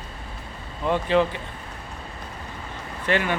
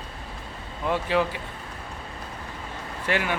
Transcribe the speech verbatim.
Okay okay சரி நண்பா.